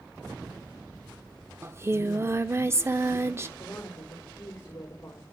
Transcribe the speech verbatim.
You are my sunshine.